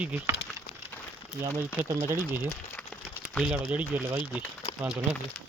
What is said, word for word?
ગઈ અહીંયા ખેતરમાં ચડી ગઈ છે લીલાડો ચડી ગયો એટલે વાગી ગઈ વાંધો નથી